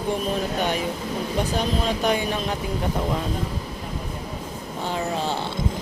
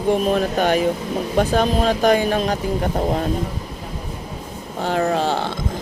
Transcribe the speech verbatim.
Go muna tayo. Magbasa muna tayo ng ating katawan para